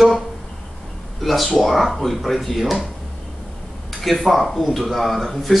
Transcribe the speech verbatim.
la suora o il pretino che fa appunto da, da confessore